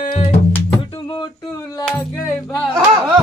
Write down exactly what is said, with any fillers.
छुटमुटू लागे भाव